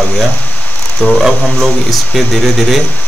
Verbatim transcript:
आ गया। तो अब हम लोग इस पे धीरे धीरे